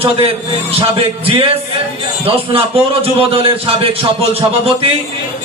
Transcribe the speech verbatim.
পরিষদের সাবেক জিএস দশনা পৌর যুব দলের সাবেক সফল সভাপতি